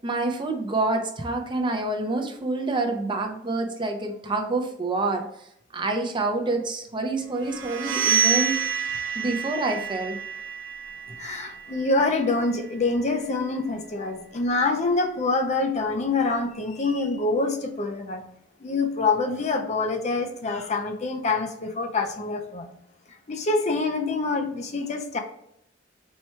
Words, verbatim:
My foot got stuck and I almost pulled her backwards like a tug of war. I shouted, sorry, sorry, sorry, even before I fell. You are a danger, danger zone in festivals. Imagine the poor girl turning around thinking a ghost pulled her. You probably apologized uh, seventeen times before touching the floor. Did she say anything or did she just stand?